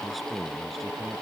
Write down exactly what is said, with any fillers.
This ball is different.